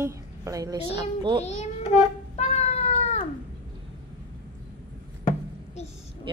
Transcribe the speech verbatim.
playlist aku.